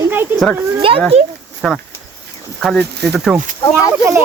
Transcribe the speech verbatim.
चला खाली इथं ठेवू.